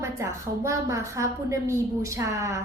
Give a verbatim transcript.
มาจากคำว่ามาฆปุณณมีบูชา